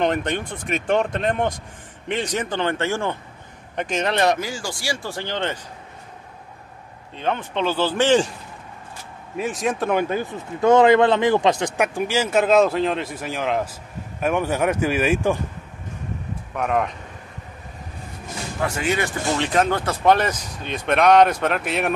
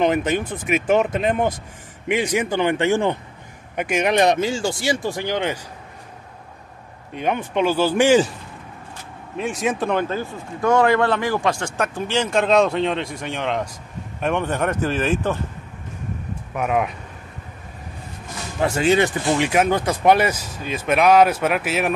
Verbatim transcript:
noventa y uno suscriptor, tenemos mil ciento noventa y uno, hay que llegarle a mil doscientos, señores, y vamos por los dos mil, mil ciento noventa y uno suscriptor. Ahí va el amigo Pastestac bien cargado, señores y señoras. Ahí vamos a dejar este videito para, para seguir este, publicando estas pales y esperar, esperar que lleguen